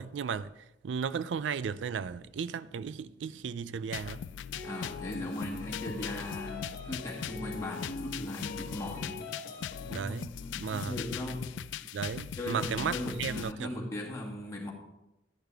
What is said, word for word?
nhưng mà nó vẫn không hay được nên là ít lắm, em ít ít khi đi chơi bia lắm. À, thế giống anh anh chơi bia cứ chạy xung quanh bàn là anh bị mỏi. Đấy mà đấy mà cái mắt của em nó theo một tiếng là mệt mỏi.